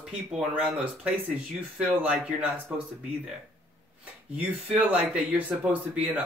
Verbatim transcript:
people and around those places, you feel like you're not supposed to be there. You feel like that you're supposed to be in a